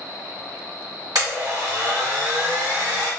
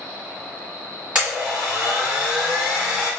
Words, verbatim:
(no speech)